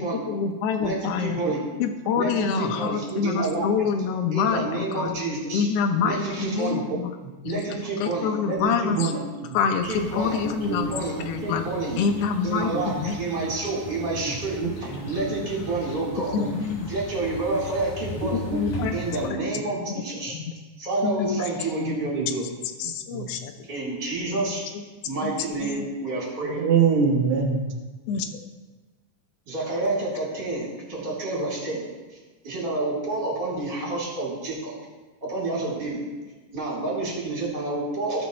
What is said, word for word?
Revivify us. Keep on in our hearts, in our soul, in our mind, oh God. In the mighty name of Jesus. Let your revival fire keep on even in our spirit, man. In the mighty name. In my soul, in my spirit. Let it keep on, oh God. Let your revival fire keep on. In the name of Jesus. Father, we thank you and give you all the glory. In Jesus' mighty name we are praying. Amen. Zechariah chapter ten, chapter twelve, verse ten. He said, I will pour upon the house of Jacob, upon the house of David. Now, Bible speaking, he said, and I will pour